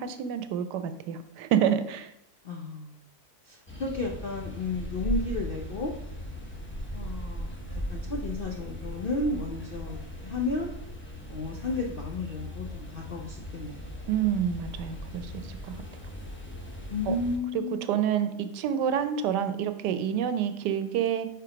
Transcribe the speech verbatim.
하시면 좋을 것 같아요. 아. 그렇게 약간 음 용기를 내고 어 약간 첫인사 정도는 먼저 이렇게 하면 어 상대도 마무리하고 좀 다가올 수 있겠네요. 음 맞아요. 그럴 수 있을 것 같아요. 어 음. 그리고 저는 이 친구랑 저랑 이렇게 인연이 길게